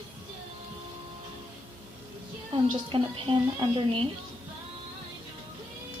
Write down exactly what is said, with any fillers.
I'm just going to pin underneath.